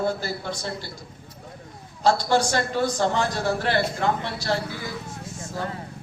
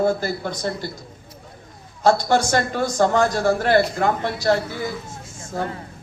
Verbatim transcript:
ಮೂವತ್ತೈದು ಪರ್ಸೆಂಟ್ ಇತ್ತು. ಹತ್ತು ಪರ್ಸೆಂಟ್ ಸಮಾಜದ ಅಂದ್ರೆ ಗ್ರಾಮ ಪಂಚಾಯತಿ